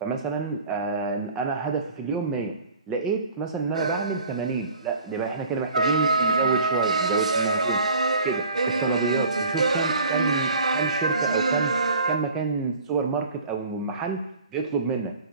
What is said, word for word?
فمثلا آه، انا هدفي في اليوم مية، لقيت مثلا ان انا بعمل ثمانين، لا يبقى احنا كده محتاجين نزود شويه، نزود في المخزون كده. الطلبيات نشوف كم كم كم شركه او كم كم مكان سوبر ماركت او محل بيطلب منك.